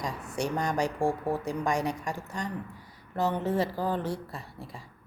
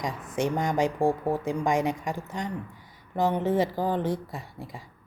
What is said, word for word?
ค่ะเสมาใบโพโพเต็มใบนะคะทุกท่านร่องเลือดก็ลึกค่ะนี่ค่ะ